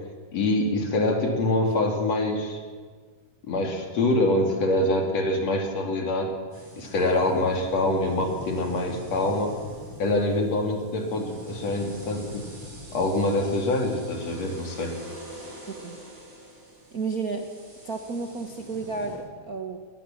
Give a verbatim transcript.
E, e se calhar tipo numa fase mais, mais futura, onde se calhar já queres mais estabilidade e se calhar algo mais calmo e uma rotina mais calma, se calhar eventualmente até podes achar interessante alguma dessas áreas, estás a ver? Não sei. Imagina, tal como eu consigo ligar ao